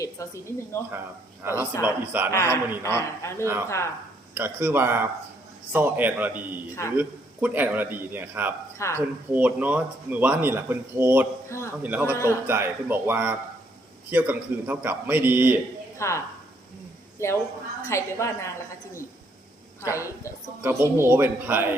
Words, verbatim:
เสาสีนิดนึงเนาะครับเราสิบอกอีสานนะครับวันนี้เนาะเริ่มค่ะก็คือว่าซ่อแอนอรดีหรือคุณแอนอรดีเนี่ยครับเพิ่นโพสเนาะมือว่านี่แหละเพิ่นโพสเขาเห็นแล้วเขาก็ตกใจเพิ่นบอกว่าเที่ยวกลางคืนเท่ากับไม่ดีค่ะแล้วใครไปว่านางล่ะคะที่นี่ไผกระบงโหเป็นไผ